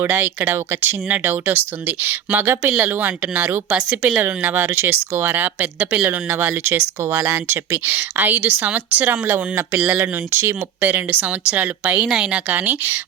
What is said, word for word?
కూడా ఇక్కడ ఒక చిన్న డౌట్ వస్తుంది. మగపిల్లలు అంటున్నారు, పసిపిల్లలు ఉన్నవారు చేసుకోవాలా, పెద్ద పిల్లలు ఉన్న వాళ్ళు చేసుకోవాలా అని చెప్పి. ఐదు సంవత్సరంలో ఉన్న పిల్లల నుంచి ముప్పై రెండు సంవత్సరాలు పైన అయినా కానీ